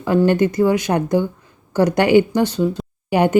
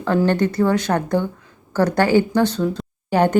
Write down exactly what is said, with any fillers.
अन्नतिथीवर श्राद्ध करता येत नसून यातील